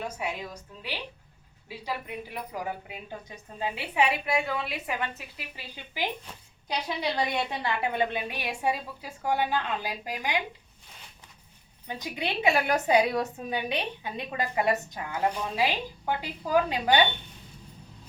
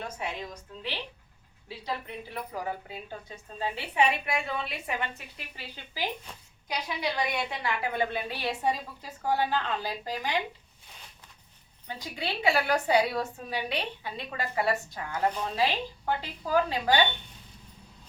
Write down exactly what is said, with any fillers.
శారీ వస్తుంది. డిజిటల్ ప్రింట్లో floral print వచ్చేస్తుందండి. Sari price only seven sixty, free shipping. Cash on delivery అయితే నాట్ అవైలబుల్ అండి. ఏ శారీ బుక్ చేసుకోవాలన్నా ఆన్లైన్ పేమెంట్. మంచి గ్రీన్ కలర్లో శారీ వస్తుందండి. అన్నీ కూడా కలర్స్ చాలా బాగున్నాయి. Forty four number